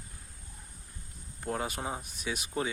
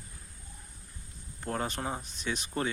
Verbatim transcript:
পড়াশোনা শেষ করে